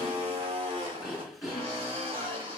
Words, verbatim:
(no speech)